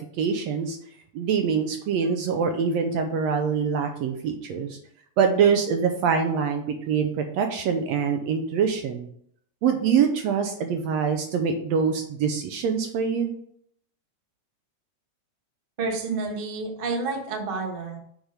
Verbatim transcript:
notifications, dimming screens, or even temporarily lacking features. But there's the fine line between protection and intrusion. Would you trust a device to make those decisions for you? Personally, I like a balance.